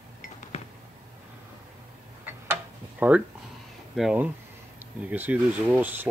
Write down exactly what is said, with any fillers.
apart, down. You can see there's a little slot